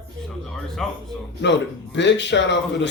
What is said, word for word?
Shout the artist out. So. No, the big shout out for the